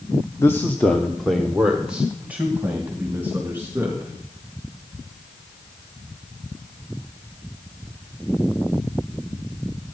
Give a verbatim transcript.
This is done in plain words, too plain to be misunderstood.